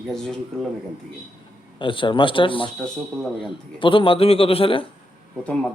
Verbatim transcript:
Graduation করলাম এখান থেকে। আচ্ছা, মাস্টার্স মাস্টার্সও করলাম এখান থেকে। প্রথম মাধ্যমিক কত সালে? প্রথম